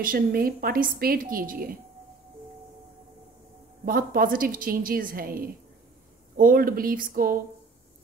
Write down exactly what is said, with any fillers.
में पार्टिसिपेट कीजिए। बहुत पॉजिटिव चेंजेस हैं ये। ओल्ड बिलीफ्स को